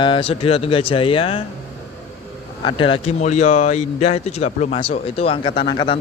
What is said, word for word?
Sudiro Tunggajaya, ada lagi Mulyo Indah itu juga belum masuk. Itu angkatan-angkatan